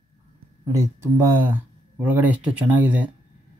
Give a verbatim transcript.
ನೋಡಿ ತುಂಬ ಒಳಗಡೆ ಎಷ್ಟು ಚೆನ್ನಾಗಿದೆ.